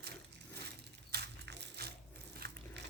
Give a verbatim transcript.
(no speech)